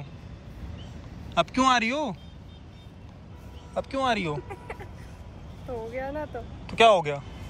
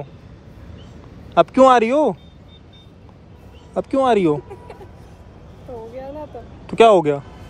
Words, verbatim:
अब क्यों आ रही हो? अब क्यों आ रही हो? तो हो गया ना। तो तो क्या हो गया?